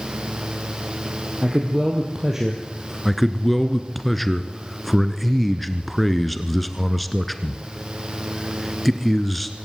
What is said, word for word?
I could well with pleasure. I could well with pleasure for an age in praise of this honest Dutchman. It is